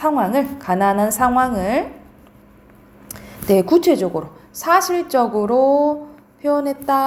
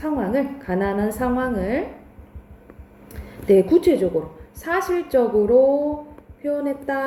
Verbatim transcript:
상황을, 가난한 상황을 네, 구체적으로, 사실적으로 표현했다.